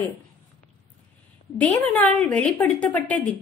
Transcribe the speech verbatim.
தேவனால் வெளிப்படுத்தப்பட்ட